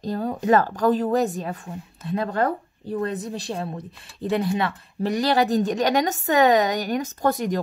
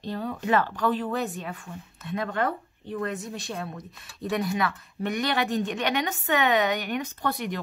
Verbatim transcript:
لا بغاو يوازي، عفوا هنا بغاو يوازي ماشي عمودي. اذا هنا ملي غادي ندير، لان نفس يعني نفس بروسيدور،